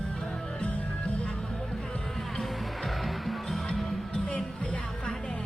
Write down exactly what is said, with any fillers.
เป็นพญาฟ้าแดง